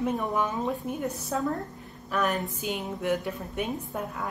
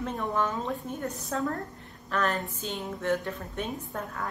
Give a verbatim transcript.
coming along with me this summer and seeing the different things that I